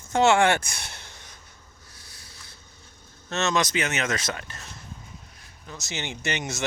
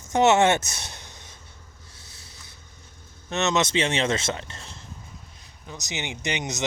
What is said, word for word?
thought, oh, it must be on the other side. I don't see any dings there.